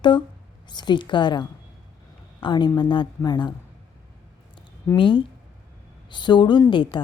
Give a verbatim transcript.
फक्त स्वीकारा आणि मनात म्हणा, मी सोडून देत आहे.